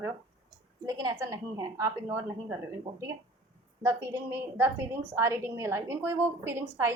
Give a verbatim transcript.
रहे हो, लेकिन ऐसा नहीं है, आप इग्नोर नहीं कर रहे हो इनको, ठीक है। द फीलिंग में the feelings are eating me alive, इनको वो फीलिंग्स खाई